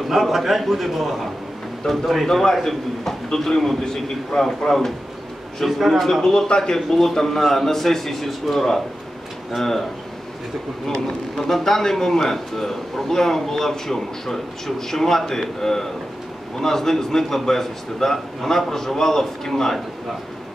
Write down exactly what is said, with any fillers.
Нам опять буде балаган. Давайте дотримуватися яких прав, прав, щоб не було так, як було там на, на сесії сільської ради. Е, ну, на, на даний момент проблема була в чому? Що, що, що мати, е, вона зникла безвісти, да? Вона проживала в кімнаті.